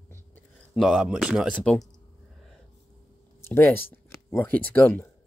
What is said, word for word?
Not that much noticeable. But yes, Rocket's gun.